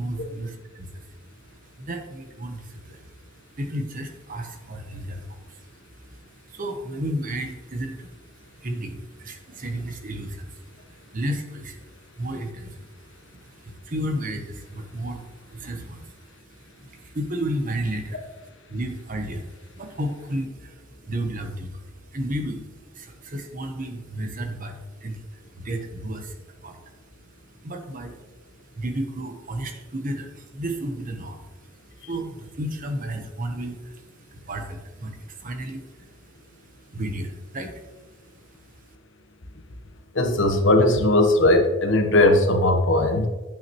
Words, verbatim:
too feels possessive. That need won't disappear. It will just ask for healthier forms. So maybe marriage isn't ending, it's setting its illusions. Less pressure, more intention. Fewer marriages, but more precious ones. People will marry later, live earlier, but hopefully they would love deeper. And maybe success won't be measured by did death do us apart, but by did we grow honestly together? This would be the norm. So the future of marriage won't be perfect, but it finally be real, right? Yes, yes, what is was right. I need to add some more point.